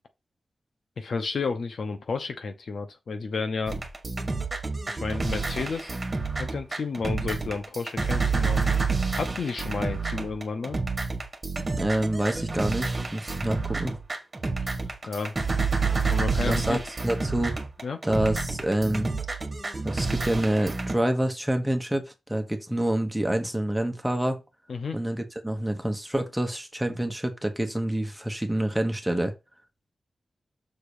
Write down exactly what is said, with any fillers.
Ich verstehe auch nicht, warum Porsche kein Team hat, weil die wären ja, ich meine, Mercedes hat ja ein Team, warum sollte dann Porsche kein Team haben? Hatten die schon mal ein Team irgendwann mal? Ähm, weiß ich gar nicht, muss ich nachgucken. Ja. Was sagst du dazu, ja? dass, ähm, dass es gibt ja eine Drivers Championship, da geht es nur um die einzelnen Rennfahrer. Mhm. Und dann gibt es ja noch eine Constructors Championship, da geht es um die verschiedenen Rennställe.